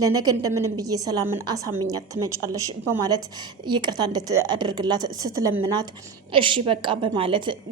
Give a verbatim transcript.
ለነገ እንደምንም ብዬ ሰላምን አሳምኛት ትመጫለሽ በማለት ይቅርታ እንድታደርግላት ስትለምናት እሺ በቃ በማለት